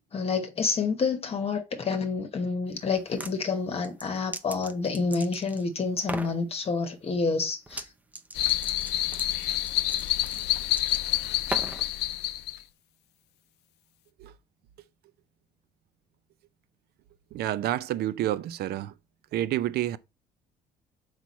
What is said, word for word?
Like a simple thought can mm, like it become an app or the invention within some months or years. Yeah, that's the beauty of this era. Creativity